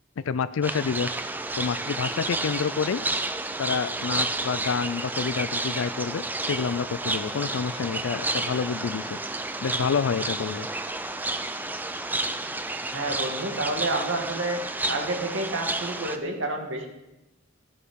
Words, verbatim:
একটা মাতৃভাষা দিবস। তো মাতৃভাষাকে কেন্দ্র করে তারা নাচ বা গান বা কবিতা আবৃত্তি যাই করবে সেগুলো আমরা করতে দেবো, কোনো সমস্যা নেই। এটা একটা ভালো বুদ্ধি দিয়েছে, বেশ ভালো হয় এটা করবে। হ্যাঁ বন্ধু, তাহলে আমরা আসলে আগে থেকেই কাজ শুরু করে দিই, কারণ বেশি